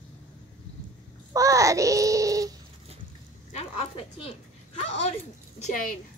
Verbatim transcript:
Buddy. I'm off at ten. How old is Jade?